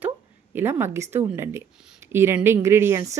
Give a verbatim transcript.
ఇలా మగ్గిస్తూ ఉండండి. ఈ రెండు ఇంగ్రీడియంట్స్